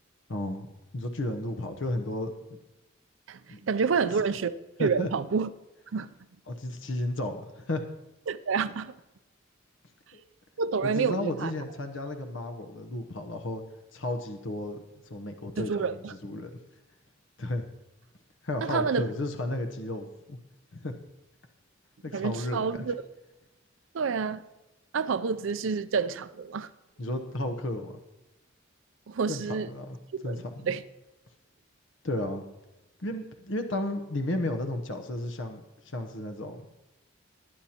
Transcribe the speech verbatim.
哦，你说巨人路跑就很多，感觉会很多人学巨人跑步。哦，其实骑行走。对啊，那哆瑞咪我我只知道我之前觉得还好，参加那个 Marvel 的路跑，然后超级多什么美国队长的蜘蛛人。蜘蛛人，对，还有那他们的浩克，就是穿那个肌肉服，那个感觉超热的感觉。超热。对啊，那跑步姿势是正常的吗？你说浩克吗？或正常的是啊，正常的。对，对啊，因为因为当里面没有那种角色是像像是那种